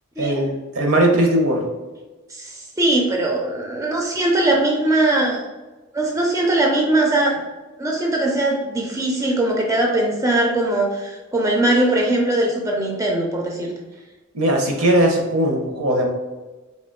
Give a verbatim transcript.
El, el Mario tres D World. Sí, pero no siento la misma, no, no siento la misma, o sea, no siento que sea difícil como que te haga pensar como, como el Mario, por ejemplo, del Super Nintendo, por decirte. Mira, si quieres un juego de